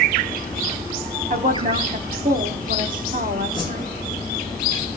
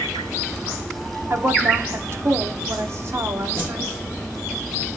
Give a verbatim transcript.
I would not have told what I saw last night.